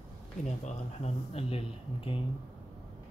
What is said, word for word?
هنا بقى نحن نقلل الجين